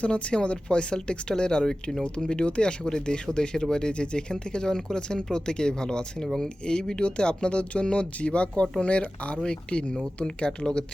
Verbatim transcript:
জানাচ্ছি আমাদের ফয়সাল টেক্সটাইলের আরও একটি নতুন ভিডিওতে। আশা করি দেশ ও দেশের বাইরে যে যেখান থেকে জয়েন করেছেন প্রত্যেকেই ভালো আছেন এবং এই ভিডিওতে আপনাদের জন্য জিবা কটনের আরও একটি নতুন ক্যাটালগের